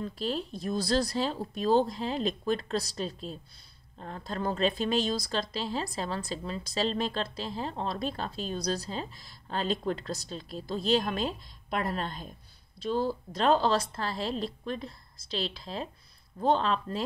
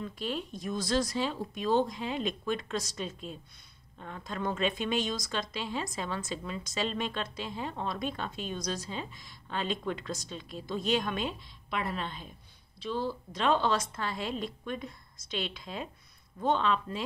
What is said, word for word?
उनके यूजेस हैं, उपयोग हैं लिक्विड क्रिस्टल के। थर्मोग्राफी में यूज़ करते हैं, सेवन सेगमेंट सेल में करते हैं, और भी काफ़ी यूजेस हैं लिक्विड क्रिस्टल के, तो ये हमें पढ़ना है। जो द्रव अवस्था है, लिक्विड स्टेट है, वो आपने